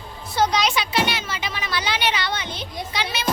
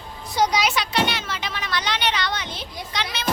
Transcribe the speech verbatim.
So guys అక్కడనే అనమాట, మనం అలానే రావాలి. కానీ మేము